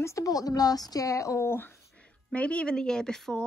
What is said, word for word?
must have bought them last year or maybe even the year before.